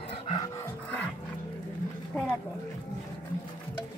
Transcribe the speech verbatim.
Espérate.